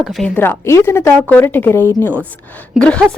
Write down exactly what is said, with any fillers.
ರಾಘವೇಂದ್ರ. ಈ ದಿನದ ಕೊರಟಗೆರೆ ನ್ಯೂಸ್. ಗೃಹ